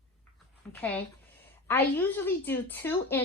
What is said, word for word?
Okay. I usually do two inches.